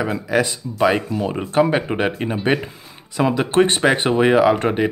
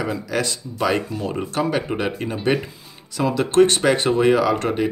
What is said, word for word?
seven S bike model. Come back to that in a bit. Some of the quick specs over here: ultra day